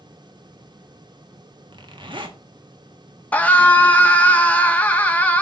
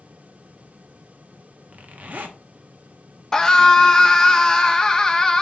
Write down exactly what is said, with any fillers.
(no speech)